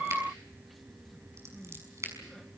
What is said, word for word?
(no speech)